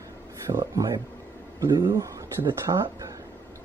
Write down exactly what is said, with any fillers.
Fill up my blue to the top.